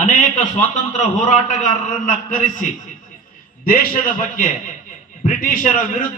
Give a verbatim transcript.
ಅನೇಕ ಸ್ವಾತಂತ್ರ್ಯ ಹೋರಾಟಗಾರರನ್ನ ಕರೆಸಿ ದೇಶದ ಬಗ್ಗೆ ಬ್ರಿಟಿಷರ ವಿರುದ್ಧ